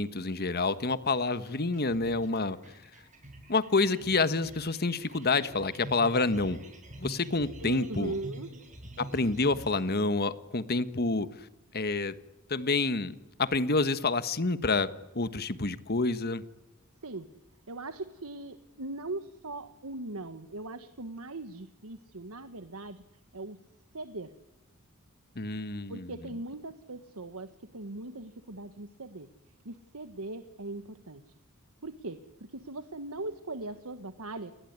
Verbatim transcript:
em geral, tem uma palavrinha, né, uma, uma coisa que às vezes as pessoas têm dificuldade de falar, que é a palavra não. Você, com o tempo, uhum. aprendeu a falar não, com o tempo é, também aprendeu às vezes a falar sim para outros tipos de coisa? Sim, eu acho que não só o não, eu acho que o mais difícil, na verdade, é o ceder. Hum. Porque tem muitas pessoas que têm muita dificuldade em ceder. E ceder é importante. Por quê? Porque se você não escolher as suas batalhas,